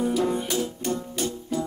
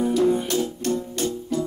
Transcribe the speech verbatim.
(no speech)